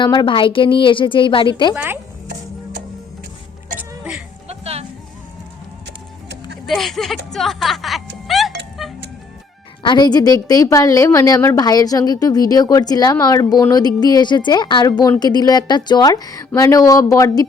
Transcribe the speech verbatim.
আমার ভাইকে নিয়ে এসেছে এই বাড়িতে। আর এই যে দেখতেই পারলে মানে আমার ভাইয়ের সঙ্গে একটু ভিডিও করছিলাম, আমার বোন ওদিক দিয়ে এসেছে আর বোনকে দিল একটা চড়, মানে ও বর্দি